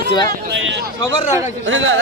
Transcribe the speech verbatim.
সবার